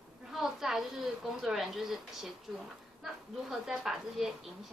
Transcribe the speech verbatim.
然后再来就是工作人员就是协助嘛，那如何再把这些影响